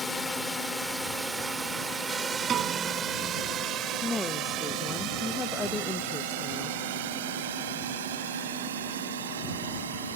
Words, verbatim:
Nay, sweet one, you have other interests now.